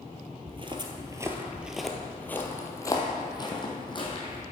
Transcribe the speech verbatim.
(no speech)